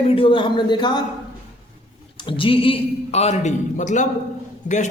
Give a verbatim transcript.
video में हमने देखा जी ई आर डी मतलब